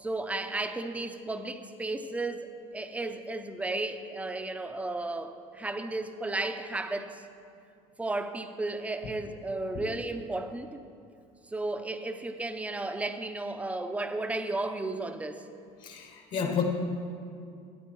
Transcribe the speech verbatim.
So I, I think these public spaces i- is is very uh, you know uh, having these polite habits for people i- is uh, really important. So i- if you can you know let me know uh, what what are your views on this. Yeah, po-